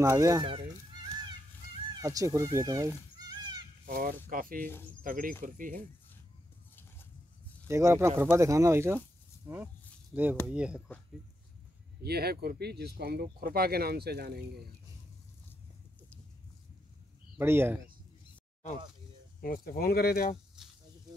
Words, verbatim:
आ गया, अच्छी खुरपी है तो भाई, और काफ़ी तगड़ी खुरपी है। एक बार अपना खुरपा दिखाना भाई तो। हाँ देखो ये है खुरपी, ये है खुरपी जिसको हम लोग खुरपा के नाम से जानेंगे। बढ़िया है। हाँ नमस्ते, फ़ोन करे थे आप?